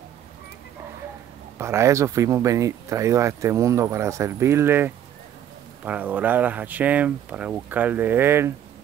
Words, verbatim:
Para eso fuimos venir, traídos a este mundo, para servirle, para adorar a Hashem, para buscar de Él,